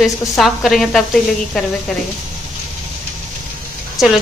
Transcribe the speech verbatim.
तो इसको साफ करेंगे तब तो ये लोग करवे करेंगे। चलो